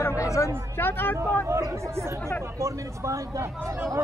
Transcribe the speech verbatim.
Shout out, four minutes behind that.